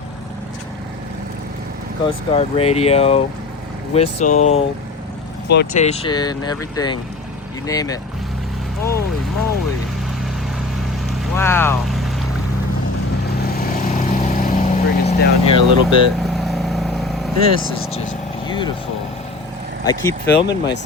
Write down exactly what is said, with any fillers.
Coast Guard radio, whistle, flotation, everything. You name it. Holy moly. Wow. Bring us down here a little bit. This is just beautiful. I keep filming myself.